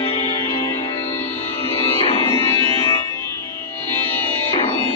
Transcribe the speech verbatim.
(no speech)